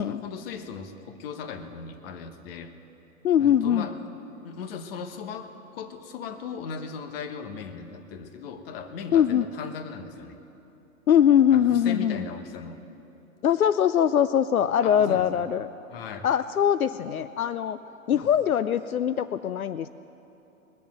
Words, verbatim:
ほんとスイスとの国境境の方にあるやつで、うんうんうんとまあ、もちろんそのそばことそばと同じその材料の麺でやってるんですけど、ただ麺が全部短冊なんですよね。うんうんうんうんうん、付箋みたいな大きさの。あ、そうそうそうそうそうそう、あるあるあるある。はい、あ、そうですね。あの日本では流通見たことないんです